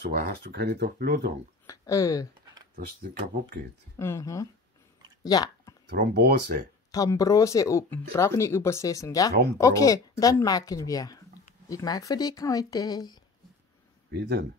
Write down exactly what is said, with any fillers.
So hast du keine Durchblutung. Äh. Dass es nicht kaputt geht. Mhm. Ja. Thrombose. Thrombose brauche nicht übersetzen, ja? Thrombro okay, dann machen wir. Ich mag für dich heute. Wie denn?